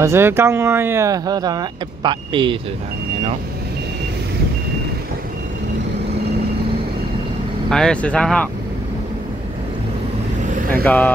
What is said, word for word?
我是刚刚也喝到一百一十呢，你喏。八月十三号，那个。